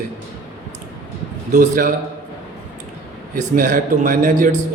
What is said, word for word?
दूसरा इसमें है टू मैनेज इट्स